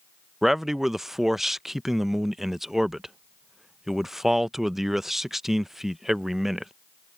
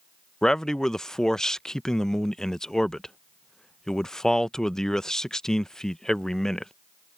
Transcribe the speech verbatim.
Gravity were the force keeping the moon in its orbit, it would fall toward the Earth sixteen feet every minute.